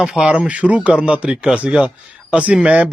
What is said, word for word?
Farm ਸ਼ੁਰੂ ਕਰਨ ਦਾ ਤਰੀਕਾ ਸੀਗਾ। ਅਸੀਂ ਮੈਂ